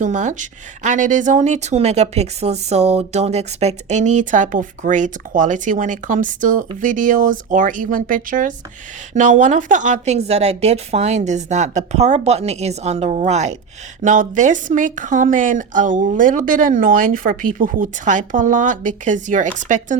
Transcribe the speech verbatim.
too much, and it is only two megapixels, so don't expect any type of great quality when it comes to videos or even pictures. Now, one of the odd things that I did find is that the power button is on the right. Now, this may come in a little bit annoying for people who type a lot, because you're expecting